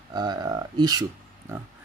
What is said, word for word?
uh, issue. Uh,